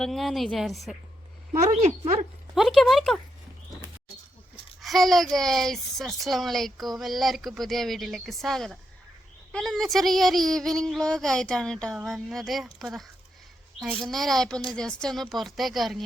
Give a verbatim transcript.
തുടങ്ങാന്ന് വിചാരിച്ചു. Hello guys, അസ്സലാമു അലൈക്കും. എല്ലാവർക്കും പുതിയ വീഡിയോയിലേക്ക് സ്വാഗതം. ഞാനിന്ന് ചെറിയൊരു ഈവനിങ് വ്ലോഗ് ആയിട്ടാണ് കേട്ടോ വന്നത്. അപ്പോൾ വൈകുന്നേരം ആയപ്പോൾ ഒന്ന് ജസ്റ്റ് ഒന്ന് പുറത്തേക്ക് ഇറങ്ങി.